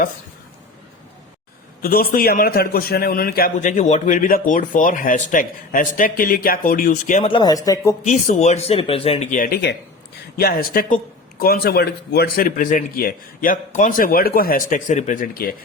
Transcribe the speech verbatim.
तो दोस्तों ये हमारा थर्ड क्वेश्चन है। उन्होंने क्या पूछा कि what will be the code for hashtag. Hashtag के लिए क्या कोड यूज किया, मतलब हैशटैग को किस वर्ड से रिप्रेजेंट किया है, ठीक है, या हैशटैग को कौन से वर्ड वर्ड से रिप्रेजेंट किया है, या कौन से वर्ड को हैशटैग से रिप्रेजेंट किया है।